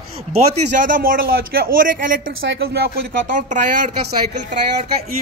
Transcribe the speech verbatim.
बहुत ही ज्यादा मॉडल आ चुका है। और एक इलेक्ट्रिक साइकिल में आपको दिखाता हूँ, ट्रायड का साइकिल, ट्रायड का